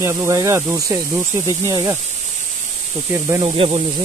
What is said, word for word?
आप लोग आएगा दूर से दूर से देखने आएगा तो फिर बैन हो गया बोलने से।